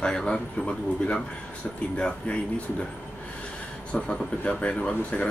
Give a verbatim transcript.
Thailand. Cuma gue bilang setidaknya ini sudah salah satu pencapaian yang bagus. Saya